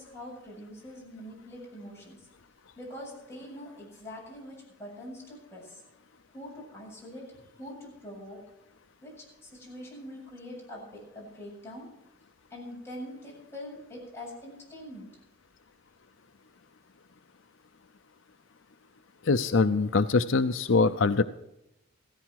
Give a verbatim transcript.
how producers manipulate emotions because they know exactly which buttons to press, who to isolate, who to provoke, which situation will create a, ba- a breakdown, and then they film it as entertainment. Yes, and contestants were altered